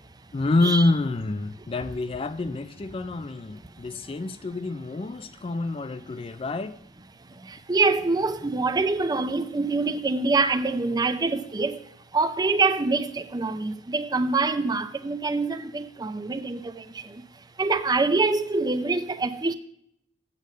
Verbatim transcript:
Hmm. Then we have the mixed economy. This seems to be the most common model today, right? Yes, most modern economies, including India and the United States, operate as mixed economies. They combine market mechanism with government intervention. And the idea is to leverage the efficiency